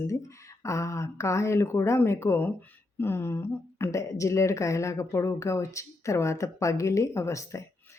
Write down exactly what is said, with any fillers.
ఆ కాయలు కూడా మీకు అంటే జిల్లేడు కాయలాగా పొడుగ్గా వచ్చి తర్వాత పగిలి అవి వస్తాయి.